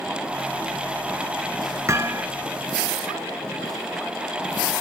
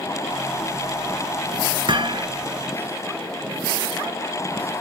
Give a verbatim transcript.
(no speech)